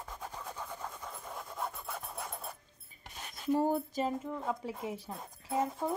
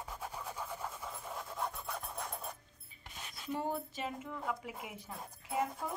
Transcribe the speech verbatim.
Smooth, gentle application. Careful